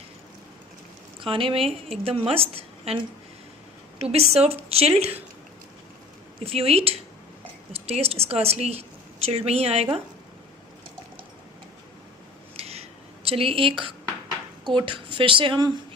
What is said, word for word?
खाने में एकदम मस्त and to be serve chilled if you eat, test इसका असली चिल्ड में ही आएगा। चलिए एक कोट फिर से हम